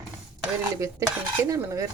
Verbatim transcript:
غير اللي بيتخن كده من غير